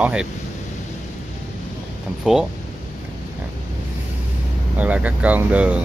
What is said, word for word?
ngõ hẹp thành phố, hoặc là các con đường